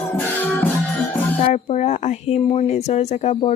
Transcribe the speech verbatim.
তাৰ পৰা আহি মোৰ নিজৰ জেগা